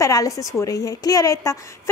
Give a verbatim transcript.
Paralysis हो रही है। क्लियर है इतना।